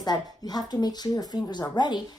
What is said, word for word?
that you have to make sure your fingers are ready